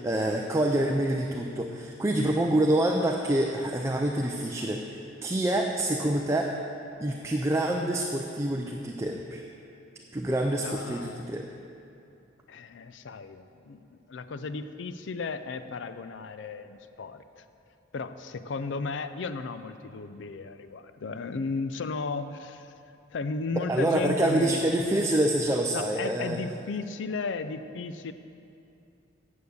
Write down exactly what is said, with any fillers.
eh, cogliere il meglio di tutto. Quindi ti propongo una domanda che è veramente difficile. Chi è, secondo te, il più grande sportivo di tutti i tempi? Il più grande sportivo di tutti i tempi? Eh, sai, la cosa difficile è paragonare lo sport. Però, secondo me, io non ho molti dubbi a riguardo. Eh. Sono... Sai, allora gente... perché mi dici che è difficile se già lo sai? No, è, eh. è difficile, è difficile.